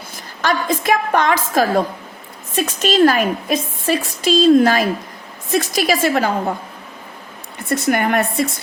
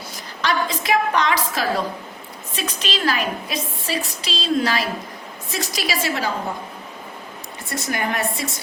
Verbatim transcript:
अब इसके आप पार्ट्स कर लो। Sixty nine, it's sixty nine. Sixty कैसे बनाऊंगा? सिक्सटी नाइन हमारा सिक्स